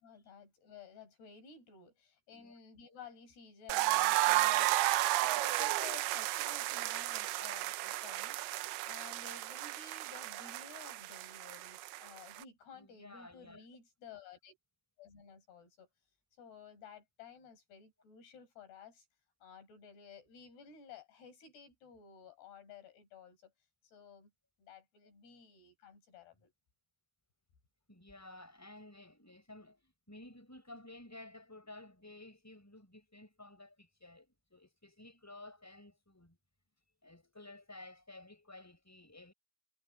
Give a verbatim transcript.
Uh, that's uh, that's very true. Yeah. In Diwali season and Christmas, such a festival season like uh, time, and it will be the delay of deliveries. Uh, he can't able Yeah, to yeah. reach the destination also. So that time is very crucial for us uh, to deliver. We will uh, hesitate to order it also. So that will be considerable. Yeah, and uh, some many people complain that the product they receive look different from the picture. So especially cloth and shoes, as color, size, fabric quality,